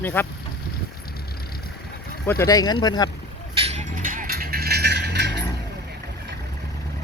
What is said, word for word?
นี่ครับก็จะได้เงินเพิ่นครับ